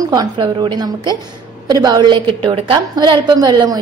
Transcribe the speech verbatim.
Cornflour കൂടി നമുക്ക് ഒരു ബൗളിലേക്ക് ഇട്ട് കൊടുക്കാം. ഒരല്പം വെള്ളം